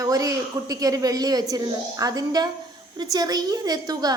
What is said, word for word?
ഒരു കുട്ടിക്ക് ഒരു വെള്ളി വെച്ചിരുന്നു, അതിൻ്റെ ഒരു ചെറിയൊരു തുക